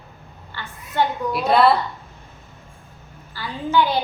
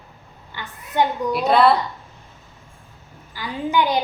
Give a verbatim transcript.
అస్సలు అందరు